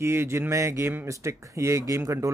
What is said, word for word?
कि जिनमें game stick ये गेम कंट्रोल